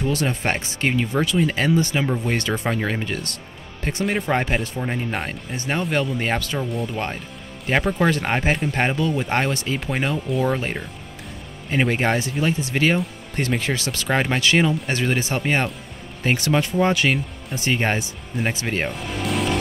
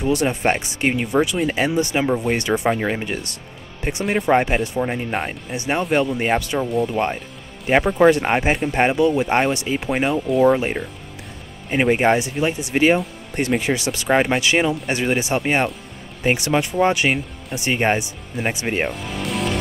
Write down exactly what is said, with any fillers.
tools and effects, giving you virtually an endless number of ways to refine your images. Pixelmator for iPad is four ninety-nine and is now available in the App Store worldwide. The app requires an iPad compatible with i O S eight point oh or later. Anyway guys, if you like this video, please make sure to subscribe to my channel as it really does help me out. Thanks so much for watching. I'll see you guys in the next video.